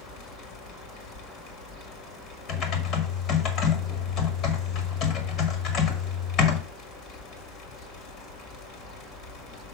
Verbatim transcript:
(no speech)